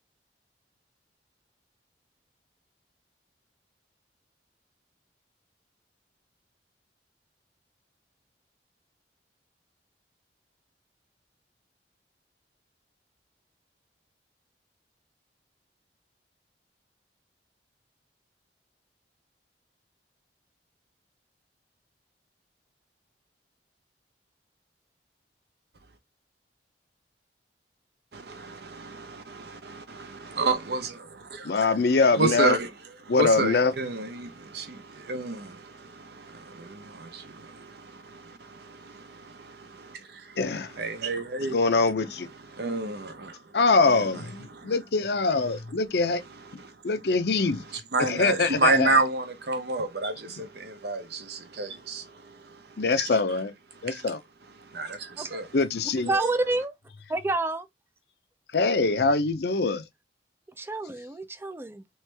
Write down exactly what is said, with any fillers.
Oh, what's up? Live me up what's now. Up? What what's up, up now? Uh, he, she, uh, yeah. Hey, hey, hey. What's going on with you? Uh, oh, look at uh, look at look at Heath. She might not, she might not want to come up, but I just sent the invite just in case. That's all right. That's all. Nah, that's what's okay. up. Good to see you. Hey y'all. Hey, how you doing? We chilling. We chilling.